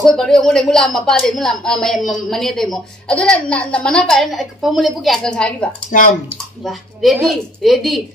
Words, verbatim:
कोई बड़े उन्हें मुला मपा दे मुला मैं मने दे मो अदुना मना पाए फॉर्मूले पु क्या कर खागी बा नाम वाह रेडी रेडी